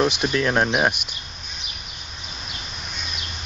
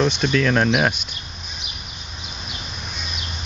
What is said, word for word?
Supposed to be in a nest.